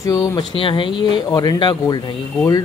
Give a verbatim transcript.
जो मछलियां हैं ये ओरिंडा गोल्ड हैं। ये गोल्ड